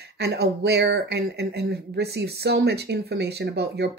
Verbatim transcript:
and aware and, and, and receive so much information about your